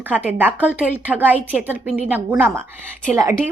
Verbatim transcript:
ખાતે દાખલ થયેલ ઠગાઈ છેતરપિંડીના ગુનામાં છેલ્લા અઢી